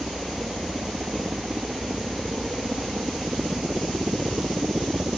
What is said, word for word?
(no speech)